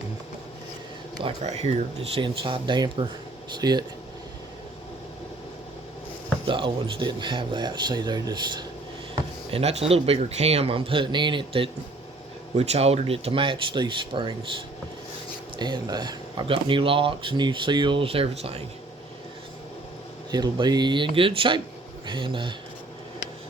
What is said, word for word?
Like right here, this inside damper, see it? The old ones didn't have that. See, they just, and that's a little bigger cam I'm putting in it, that which I ordered it to match these springs. And uh, I've got new locks, new seals, everything. It'll be in good shape. And uh,